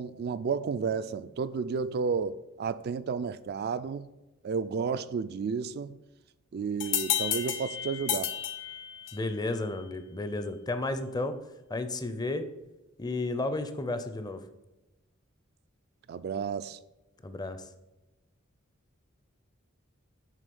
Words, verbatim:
uma boa conversa. Todo dia eu estou atento ao mercado, eu gosto disso e talvez eu possa te ajudar. Beleza, meu amigo, beleza. Até mais então, a gente se vê e logo a gente conversa de novo. Abraço. Abraço.